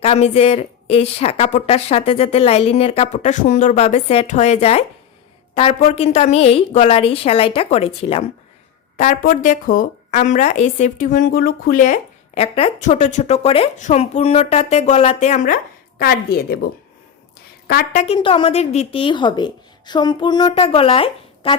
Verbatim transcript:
কামিজের এই কাপড়টার সাথে যাতে লাইলিনের কাপড়টা সুন্দরভাবে সেট হয়ে যায়। তারপর কিন্তু আমি এই গলার এই সেলাইটা করেছিলাম। তারপর দেখো আমরা এই সেফটি পিনগুলো খুলে একটা ছোট ছোট করে সম্পূর্ণটাতে গলাতে আমরা কাট দিয়ে দেব। কাটটা কিন্তু আমাদের দিতেই হবে, সম্পূর্ণটা গলায় কাট